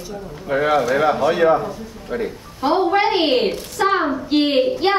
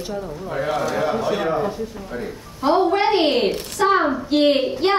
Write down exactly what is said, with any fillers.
来了来了，好，一了 ，ready。好 ，ready， 三二一。